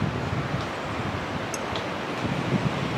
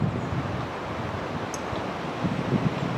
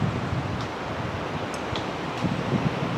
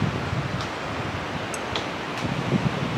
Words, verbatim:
(no speech)